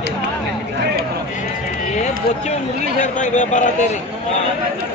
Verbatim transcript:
ये बच्चे मुर्गी शेर व्यापार आते रहे।